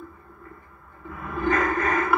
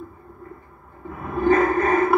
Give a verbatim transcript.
(no speech)